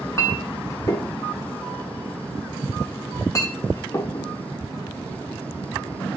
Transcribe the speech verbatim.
(no speech)